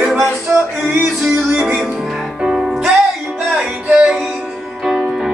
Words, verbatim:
It must so easily be day by day.